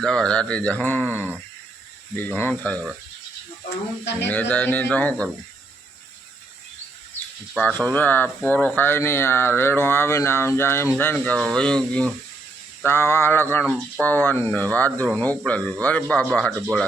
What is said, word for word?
દવા છાંટી દે. હમ બીજું શું થાય હવે? નેજાય નહીં તો શું કરવું? પાછો જો આ પોરો ખાય નહીં, આ રેડો આવીને આમ જ્યાં એમ થાય ને કે વયું ગયું ત્યાં વાલકણ પવન ને વાદળું ને ઉપડે વળી બાબા હાટે બોલાવે.